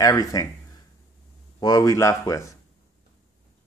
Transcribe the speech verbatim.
everything. What are we left with?